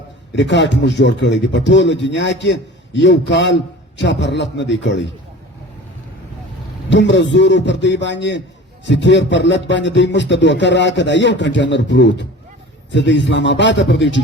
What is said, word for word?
ریکارډ موږ جوړ کړی دی په ټوله دنیا کې یو کال چا پرلط نه دی کړی دومره زور پر دوی باندې چې تېر پرلط باندې دوی موږ ته دوکه راکړه دا یو کنټینر پروت چې د اسلام آباد پر دوی